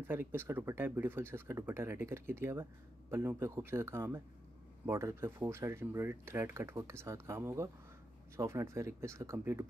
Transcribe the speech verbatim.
Fabric पे इसका दुपट्टा है, ब्यूटीफुल से इसका दुपट्टा रेडी करके दिया हुआ है। पल्लू पे खूबसूरत काम है, बॉर्डर पे four side embroidery thread cutwork के साथ काम होगा। सॉफ्ट नेट फैब्रिक पे इसका कंप्लीट